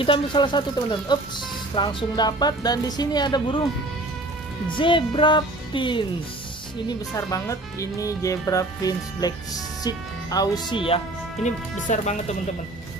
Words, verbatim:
Kita ambil salah satu teman-teman. Ups, langsung dapat. Dan di sini ada burung zebra finch. Ini besar banget. Ini zebra finch black cheek Aussie ya. Ini besar banget teman-teman.